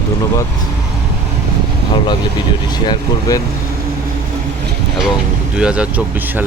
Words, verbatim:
ধন্যবাদ। ভালো লাগলে ভিডিওটি শেয়ার করবেন এবং দুই হাজার চব্বিশ সালে